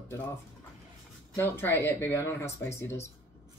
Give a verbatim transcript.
it off. Don't try it yet, baby. I don't know how spicy it is.